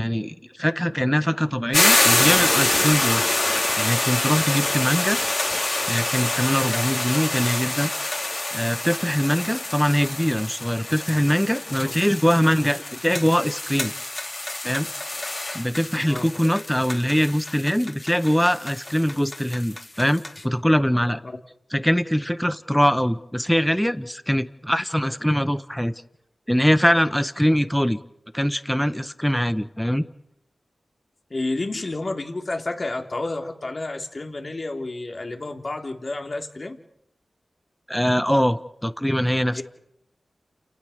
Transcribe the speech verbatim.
يعني الفاكهة كأنها فاكهة طبيعية وبيعمل آيس كريم جواه. يعني كنت رُحت جِبت مانجا آآ كانت تمنها أربعمية جنيه غالية جدًا. آآ بتفتح المانجا طبعًا هي كبيرة مش صغيرة، بتفتح المانجا ما بتلاقيش جواها مانجا، بتلاقي جواها آيس كريم فاهم؟ بتفتح آه. الكوكونات أو اللي هي جوزة الهند بتلاقي جواها آيس كريم الجوزة الهند فاهم؟ وتاكلها بالمعلقة. فكانت الفكرة اختراع أوي، بس هي غالية بس كانت أحسن آيس كريم أدوقه في حياتي، لإن هي فعلًا آيس كريم إيطالي، ما كانش كمان آيس كريم عادي فاهم؟ هي دي مش اللي هما بيجيبوا فيها الفاكهة يقطعوها ويحطوا عليها ايس كريم فانيليا ويقلبوها في بعض ويبدأوا يعملوا ايس كريم؟ آآ آه، تقريبًا هي نفس